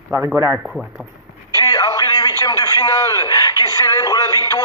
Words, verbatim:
On va rigoler un coup, attends. Après les huitièmes de finale, qui célèbre la victoire